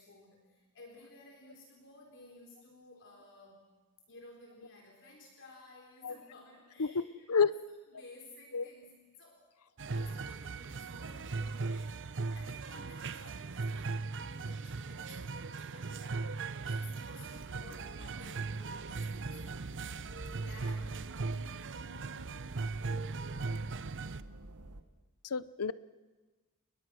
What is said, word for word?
food. Everywhere I used to go, they used to, uh, you know, give me either French fries or, you know, some basic things. So I used to love it so much. And I think all this is because I am vegetarian. So my taste also uh, tends towards vegetarian food. And uh, So